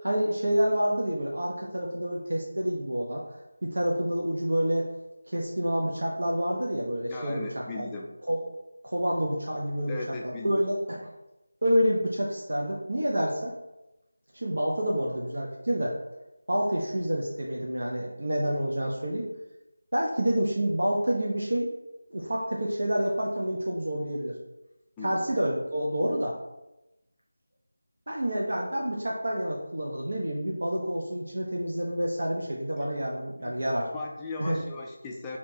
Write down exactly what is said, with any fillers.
Hani şeyler vardır ya, böyle arka tarafı da böyle testere gibi olan, bir tarafında da ucu böyle keskin olan bıçaklar vardır ya, böyle Ya şey evet, bıçaklar. bildim. Ko komando bıçağı gibi böyle Evet evet, bıçaklar. bildim. Öyle öyle bir bıçak isterdim. Niye dersen, şimdi balta da bu arada güzel fikir de, baltayı şu yüzden istemedim, yani neden olacağını söyleyeyim. Belki dedim, şimdi balta gibi bir şey ufak tefek şeyler yaparken beni çok zorlayabilir. Hmm. Tersi de öyle, o doğru da. Ben yani ben, ben bıçaktan yana kullanırım. Ne bileyim, bir balık olsun, içine temizlerim vesaire, bir şekilde bana yardım, yani yarar. Ağacı yavaş yavaş keser.